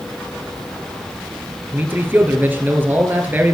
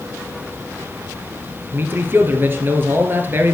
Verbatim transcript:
Dmitry Fyodorovich knows all that very